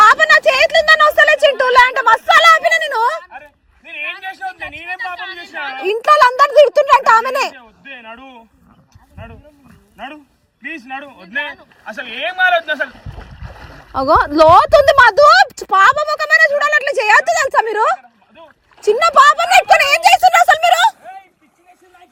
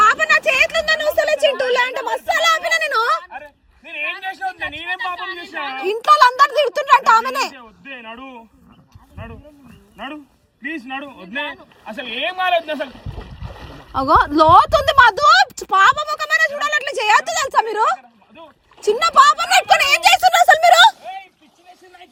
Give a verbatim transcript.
పాప నా చేతులు ఉందని వస్తలే చింటూలా అంటే మసాలా ఆపిన నేను ఇంట్లో అందరు తిడుతుండ్రంట ఆమెనే నడు నడు నడు ప్లీజ్ నడు వద్దే అసలు ఏం ఆలోచన అసలు అగో లోతుంది మధు పాప ముఖమైన చూడాలి అట్లా చేయొద్దు తెలుసా మీరు చిన్న పాపను పెట్టుకొని ఏం చేస్తున్నారు అసలు మీరు